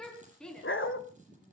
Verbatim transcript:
Penis